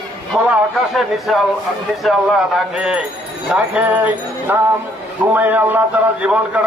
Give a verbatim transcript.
খোলা আকাশের নিচে নিচে আল্লাহ ডাকে ডাকে নাম তুমি আল্লাহ তারা জীবন